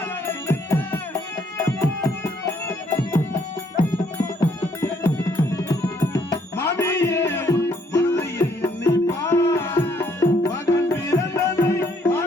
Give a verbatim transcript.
(no speech)